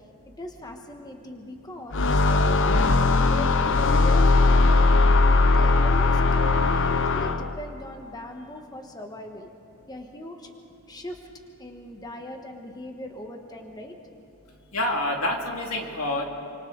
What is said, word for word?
It is fascinating because they almost completely depend on bamboo for survival. A huge shift in diet and behavior over time, right? Yeah, uh, that's amazing. Uh,